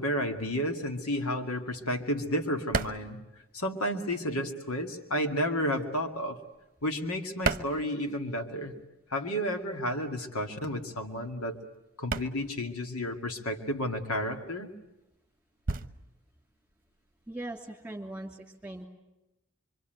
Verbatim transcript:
compare ideas and see how their perspectives differ from mine. Sometimes they suggest twists I'd never have thought of, which makes my story even better. Have you ever had a discussion with someone that completely changes your perspective on a character? Yes, a friend once explained